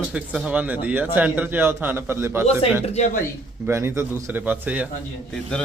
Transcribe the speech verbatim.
Fix ਹਵਾਨੇ ਦੀ ਆ। Centre 'ਚ ਆ ਥਾਨ ਪਰਲੇ ਪਾਸੇ, ਉਹ ਸੈਂਟਰ 'ਚ ਆ ਭਾਜੀ, ਬੈਣੀ ਤਾਂ ਦੂਸਰੇ ਪਾਸੇ ਆ। ਤੇ ਇੱਧਰ